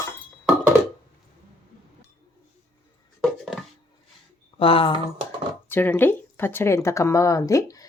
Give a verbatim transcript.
Wow, చూడండి పచ్చడి ఎంత కమ్మగా ఉంది.